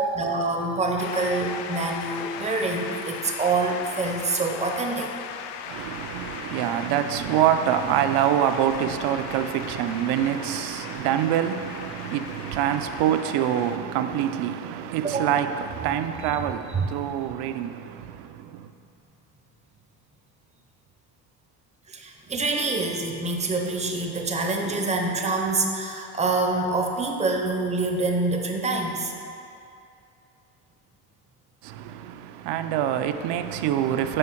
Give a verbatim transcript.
The political maneuvering, it's all felt so authentic. Yeah, that's what uh, I love about historical fiction. When it's done well, it transports you completely. It's like time travel through reading. It really is. It makes you appreciate the challenges and triumphs um, of people who lived in different times. And uh, it makes you reflect